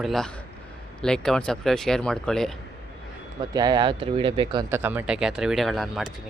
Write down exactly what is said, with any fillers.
ಮಾಡಿಲ್ಲ, like comment subscribe share ಮಾಡ್ಕೊಳ್ಳಿ. ಮತ್ತು ಯಾವ ಯಾವ ಥರ ವೀಡಿಯೋ ಬೇಕು ಅಂತ ಕಮೆಂಟ್ ಹಾಕಿ, ಆ ಥರ ವೀಡಿಯೋಗಳು ನಾನು ಮಾಡ್ತೀನಿ.